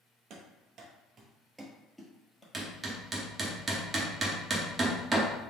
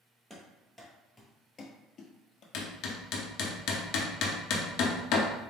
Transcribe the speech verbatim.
(no speech)